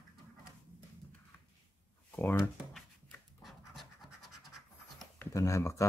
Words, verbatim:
꼴. ito na bakal.